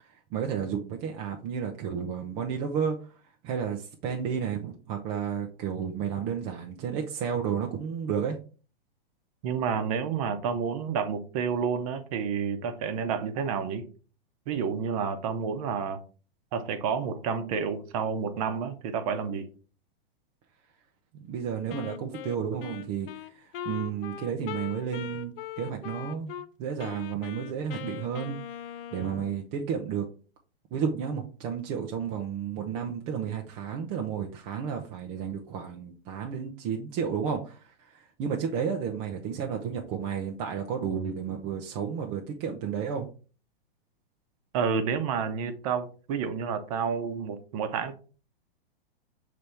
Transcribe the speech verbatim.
Mày có thể là dùng mấy cái app như là kiểu ờ, Money Lover hay là Spendy này, hoặc là kiểu mày làm đơn giản trên Excel đồ nó cũng được ấy. Nhưng mà nếu mà tao muốn đặt mục tiêu luôn á thì tao sẽ nên đặt như thế nào nhỉ? Ví dụ như là tao muốn là tao sẽ có một trăm triệu sau một năm á thì tao phải làm gì? Bây giờ nếu mà đã có mục tiêu đúng không thì ừm, khi đấy thì mày mới lên kế hoạch nó dễ dàng và mày mới dễ hoạch định hơn để mà mày tiết kiệm được. Ví dụ nhá, một trăm triệu trong vòng một năm tức là mười hai tháng, tức là mỗi tháng là phải để dành được khoảng tám đến chín triệu đúng không? Nhưng mà trước đấy á, thì mày phải tính xem là thu nhập của mày hiện tại là có đủ để mà vừa sống và vừa tiết kiệm từng đấy không. Ừ, nếu mà như tao ví dụ như là tao một mỗi tháng